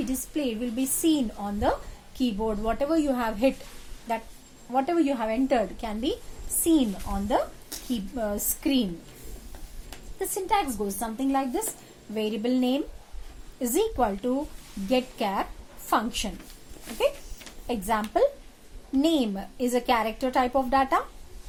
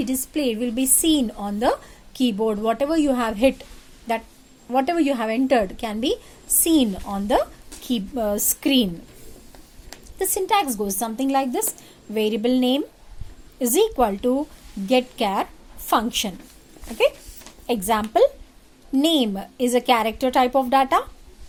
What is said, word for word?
display will be seen on the keyboard. Whatever you have hit, that whatever you have entered can be seen on the key, uh, screen. The syntax goes something like this. Variable name is equal to getChar function. Okay. Example, name is a character type of data.